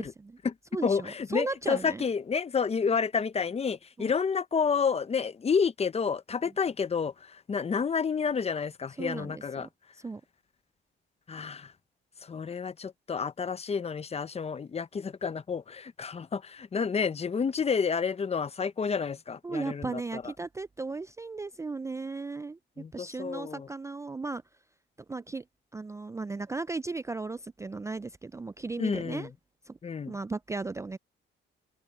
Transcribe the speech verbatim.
ですよね。そうでしょ。そうなっちゃう、ね、さっきね、そう言われたみたいに、いろんなこうね、いいけど食べたいけどな難ありになるじゃないですか、部屋の中が。そう。ああ、それはちょっと新しいのにして、私も焼き魚をかなんね、自分家でやれるのは最高じゃないですか。そうやっぱね、焼きたてって美味しいんですよね。やっぱ旬のお魚をまあまあきあのまあね、なかなか一尾からおろすっていうのはないですけども、切り身でね、うんそうん、まあバックヤードでお願い